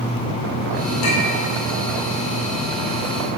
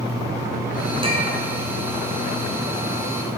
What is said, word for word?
(no speech)